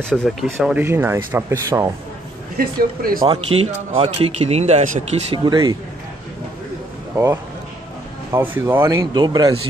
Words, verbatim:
Essas aqui são originais, tá, pessoal? Esse é o preço. Ó aqui, ó aqui, que linda essa aqui, segura aí. Ó, Ralph Lauren do Brasil.